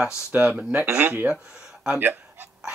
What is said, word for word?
um, next mm-hmm. year. Um, yeah.